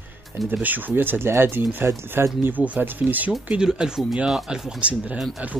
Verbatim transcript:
يعني دابا الشوفويات هاد العاديين في هاد في هاد النيفو في هاد الفينيسيون كيديروا ألف ومية ألف وخمسين درهم ألف